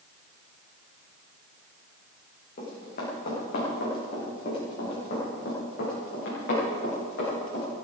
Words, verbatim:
(no speech)